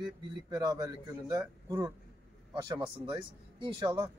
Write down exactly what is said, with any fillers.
birlik beraberlik yönünde gurur aşamasındayız. İnşallah